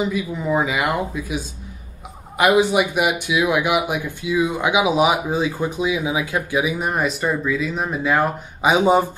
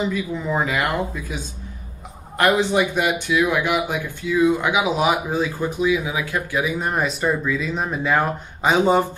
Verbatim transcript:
people more now because I was like that too. I got like a few, I got a lot really quickly and then I kept getting them and I started breeding them and now I love